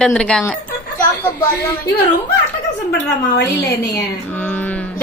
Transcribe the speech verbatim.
வந்திருக்காங்க. இவ ரொம்ப அட்டகாசம் பண்றாமா வழியில என்னைய.